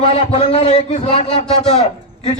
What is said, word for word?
मला पलंगाला एकवीस लाख लागतात.